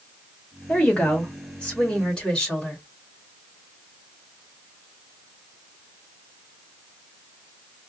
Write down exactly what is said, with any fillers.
There you go, swinging her to his shoulder.